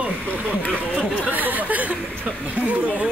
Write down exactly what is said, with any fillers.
너무